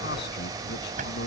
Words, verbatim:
posture, which, you know,